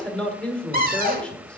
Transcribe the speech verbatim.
had not influenced their actions.